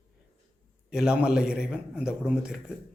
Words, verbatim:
எல்லாம் வல்ல இறைவன் அந்த குடும்பத்திற்கு